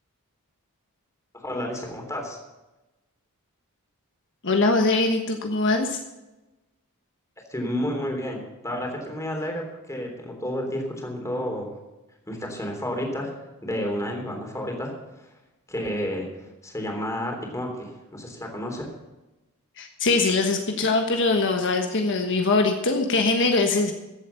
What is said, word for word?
Hola Lisa, ¿cómo estás? Hola José, bien, ¿y tú cómo vas? Estoy muy muy bien. La verdad que estoy muy alegre porque tengo todo el día escuchando mis canciones favoritas de una de mis bandas favoritas que se llama Arctic Monkey. No sé si la conoces. Sí, sí los he escuchado, pero no, sabes que no es mi favorito. ¿Qué género es ese?